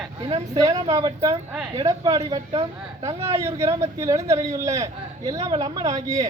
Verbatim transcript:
இன்னும் சேலம் மாவட்டம் எடப்பாடி வட்டம் தங்காயூர் கிராமத்தில் எழுந்தருளியுள்ள எல்லாம் அம்மன் ஆகிய